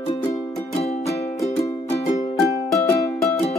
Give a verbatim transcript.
(no speech)